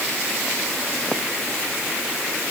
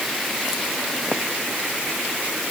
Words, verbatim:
(no speech)